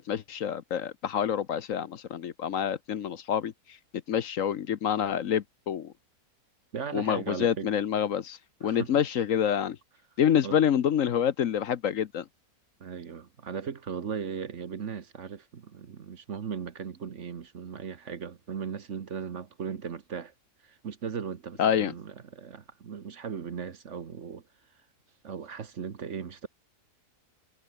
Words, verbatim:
نتمشى ب- بحوالي ربع ساعة مثلا، يبقى معايا اتنين من أصحابي نتمشى ونجيب معانا لب و- دي احلى حاجة على ومخبوزات من فكرة. المخبز ونتمشى كده يعني. دي بالنسبة لي من ضمن الهوايات اللي بحبها جدا. ايوه على فكرة والله، هي هي بالناس عارف، مش مهم المكان يكون ايه، مش مهم اي حاجة، المهم الناس اللي انت نازل معاهم تكون انت مرتاح. مش نازل وانت أيوة. مثلا آه، مش حابب الناس، او او حاسس ان انت ايه، مش